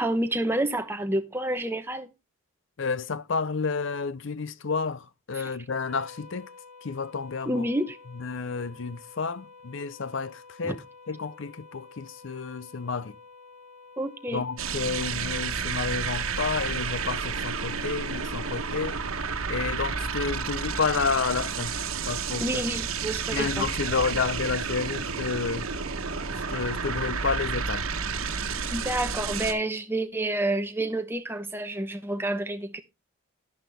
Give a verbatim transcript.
How I Met Your Mother, ça parle de quoi en général? Euh, ça parle euh, d'une histoire euh, d'un architecte qui va tomber amoureux Oui. d'une euh, d'une femme, mais ça va être très, très, très compliqué pour qu'il se, se marie. Ok. Donc, euh, ils ne se marieront pas, et il va partir de son côté, lui de son côté. Et donc, je te, je te dis pas la, la fin. Pas pour, Oui, euh, oui, je si connais un pas. jour tu veux regarder la série, je te, je te, je te brûle pas les étapes. D'accord, ben je vais, euh, je vais noter comme ça, je, je regarderai dès que